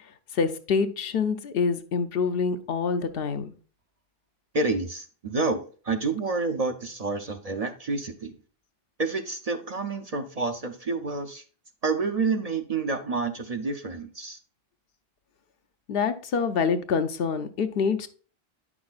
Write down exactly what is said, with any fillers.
Citations is improving all the time. It is, though I do worry about the source of the electricity. If it's still coming from fossil fuels, are we really making that much of a difference? That's a valid concern. It needs